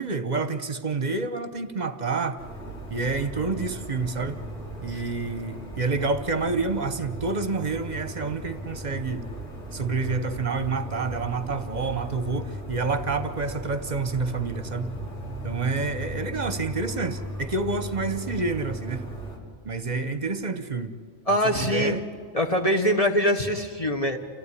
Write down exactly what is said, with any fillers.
Ou ela tem que se esconder, ou ela tem que matar. E é em torno disso o filme, sabe? E, e é legal porque a maioria, assim, todas morreram e essa é a única que consegue sobreviver até o final e matar. Ela mata a avó, mata o avô, e ela acaba com essa tradição, assim, da família, sabe? Então é, é, é legal, assim, é interessante. É que eu gosto mais desse gênero, assim, né? Mas é, é interessante o filme. Se Ah, sim. puder. Eu acabei de lembrar que eu já assisti esse filme. É